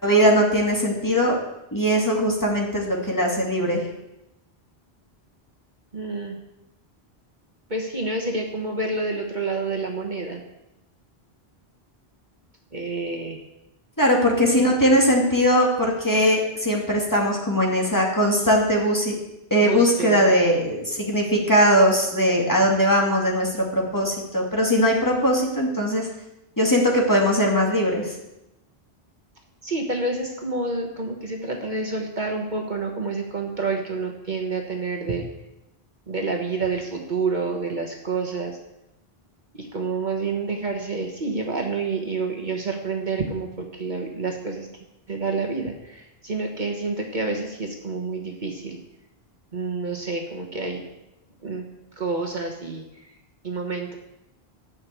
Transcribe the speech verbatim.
La vida no tiene sentido y eso justamente es lo que la hace libre. Mm, pues sí, ¿no? Sería como verlo del otro lado de la moneda. Eh, Claro, porque si no tiene sentido, porque siempre estamos como en esa constante busi- eh, búsqueda búsqueda. de significados, de a dónde vamos, de nuestro propósito. Pero si no hay propósito, entonces yo siento que podemos ser más libres. Sí, tal vez es como, como que se trata de soltar un poco, ¿no? Como ese control que uno tiende a tener de, de la vida, del futuro, de las cosas. Y como más bien dejarse, sí, llevar, ¿no? Y, y, y sorprender como porque la- las cosas que te da la vida. Sino que siento que a veces sí es como muy difícil. Mm, No sé, como que hay mm, cosas y, y momentos